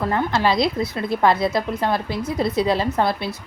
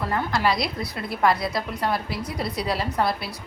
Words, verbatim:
అలాగే కృష్ణుడికి పారిజాత పూలు సమర్పించి తులసి దళం సమర్పించు